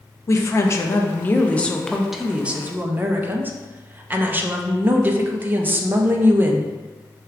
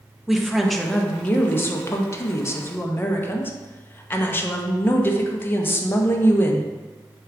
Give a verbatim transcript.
We French are not nearly so punctilious as you Americans, and I shall have no difficulty in smuggling you in.